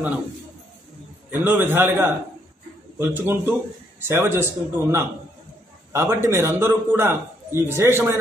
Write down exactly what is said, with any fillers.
మనం ఎన్నో విధాలుగా కొలుచుకుంటూ సేవ చేసుకుంటూ ఉన్నాం. కాబట్టి మీరందరూ కూడా ఈ విశేషమైన